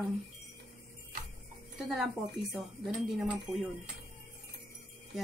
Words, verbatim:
Ito na lang po, piso. Ganun din naman po yun.